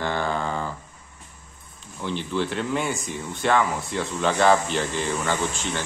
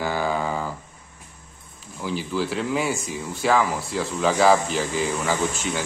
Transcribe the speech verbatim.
Uh, ogni due o tre mesi usiamo sia sulla gabbia che una goccina